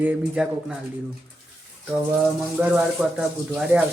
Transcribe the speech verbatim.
એ બીજા કોકને આલી દીધું. તો હવે મંગળવાર કરતા બુધવારે આવશે.